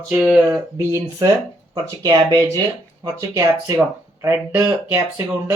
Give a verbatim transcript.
കുറച്ച് ബീൻസ്, കുറച്ച് ക്യാബേജ്, കുറച്ച് ക്യാപ്സിക്കം, റെഡ് ക്യാപ്സിക്കം ഉണ്ട്,